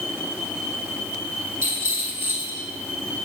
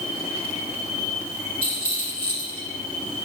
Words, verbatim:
(no speech)